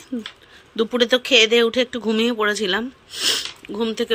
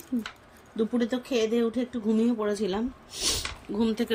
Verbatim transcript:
দুপুরে তো খেয়ে দিয়ে উঠে একটু ঘুমিয়ে পড়েছিলাম, ঘুম থেকে